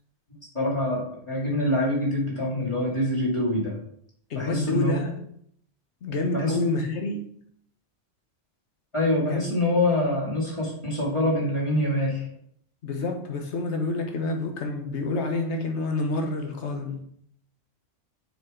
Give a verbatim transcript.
الصراحة بيعجبني اللعيب الجديد بتاعهم اللي هو ديزري دوي ده. الواد بحس إن هو ده جامد بحس قوي ومهاري. أيوه، بحس إن هو نسخة مصغرة من لامين يامال. بالظبط، بس هما ده بيقول لك ايه بقى، كانوا بيقولوا عليه هناك ان هو نيمار القادم.